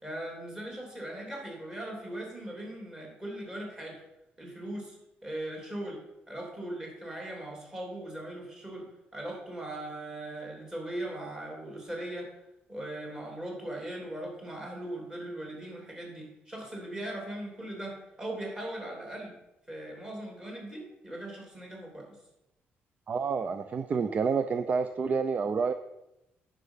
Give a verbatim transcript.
يعني بالنسبه لي شخص يبقى ناجح يبقى بيعرف يوازن ما بين كل جوانب حياته: الفلوس، آه، الشغل، علاقته الاجتماعيه مع اصحابه وزمايله في الشغل، علاقته مع الزوجيه مع والاسريه ومع مراته وعياله، وعلاقته مع اهله والبر الوالدين والحاجات دي. الشخص اللي بيعرف يعمل كل ده او بيحاول على الاقل في معظم الجوانب دي يبقى كده شخص ناجح وكويس. اه انا فهمت من كلامك ان انت عايز تقول يعني او رايك